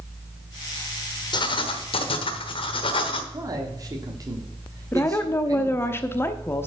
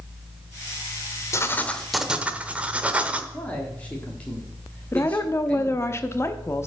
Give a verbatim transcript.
Why? She continued. But I It's don't know whether I should like Wall